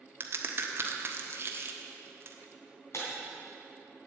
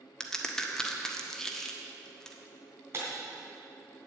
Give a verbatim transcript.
(no speech)